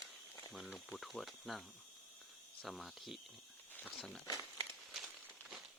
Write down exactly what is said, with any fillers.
เหมือนหลวงปู่ทวดนั่งสมาธิลักษณะ